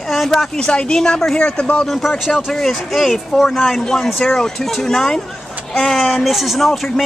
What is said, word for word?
And Rocky's I D number here at the Baldwin Park Shelter is A four nine one zero two two nine, and this is an altered